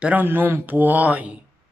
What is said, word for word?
Però non puoi.